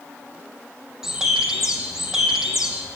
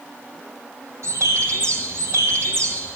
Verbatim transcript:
(no speech)